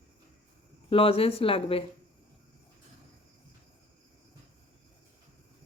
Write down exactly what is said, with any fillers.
Lozenges লাগবে।